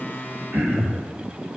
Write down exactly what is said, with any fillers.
(no speech)